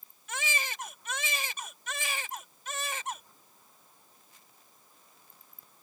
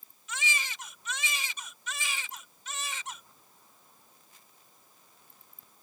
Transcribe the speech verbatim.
(no speech)